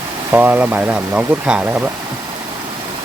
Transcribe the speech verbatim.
พอละหมายนะครับน้องกุดขานะครับ